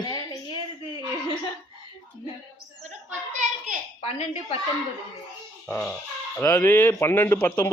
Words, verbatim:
மேல ஏறுது. ஒரு பத்து இருக்கு. பன்னெண்டு பத்தொன்பது. அதாவது பன்னெண்டு பத்தொன்பது